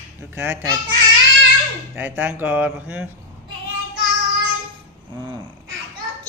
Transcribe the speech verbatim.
ลูกค้าจ่ายจ่ายตังค์ก่อนเพื่ออืม